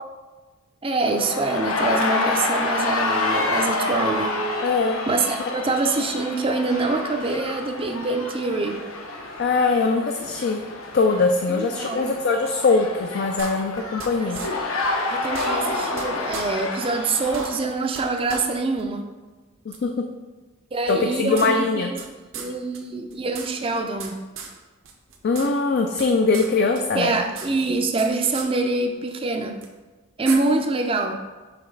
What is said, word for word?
É, isso é, né? Traz uma versão mais, a- mais atual, né? É. Uma série que eu tava assistindo que eu ainda não acabei é The Big Bang Theory. Ah, eu nunca assisti toda, assim. Eu já assisti alguns episódios soltos, mas eu nunca acompanhei. Eu tentei assistir é, episódios soltos e eu não achava graça nenhuma. E aí, então tem que seguir uma linha. E Young Sheldon. Hum, sim, dele criança. É, isso, é a versão dele pequena. É muito legal.